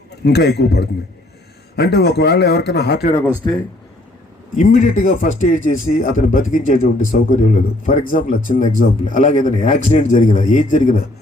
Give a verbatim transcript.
ఇంకా ఎక్కువ పడుతుంది. అంటే ఒకవేళ ఎవరికైనా హార్ట్ అటాక్ వస్తే ఇమ్మీడియట్గా ఫస్ట్ ఎయిడ్ చేసి అతను బతికించేటువంటి సౌకర్యం లేదు. ఫర్ ఎగ్జాంపుల్ చిన్న ఎగ్జాంపుల్ అలాగే ఏదైనా యాక్సిడెంట్ జరిగినా ఏది జరిగినా